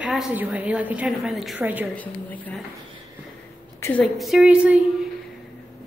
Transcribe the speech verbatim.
passageway, like I'm trying to find the treasure or something like that. Which was like, seriously?